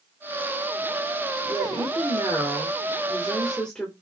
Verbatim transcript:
Yet even now his own sister